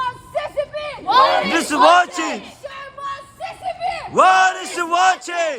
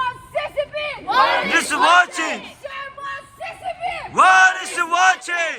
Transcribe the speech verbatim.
This is watching. What is watching?